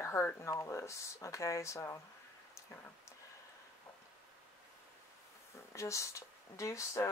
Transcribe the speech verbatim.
hurt and all this, okay, so, you know, just do stuff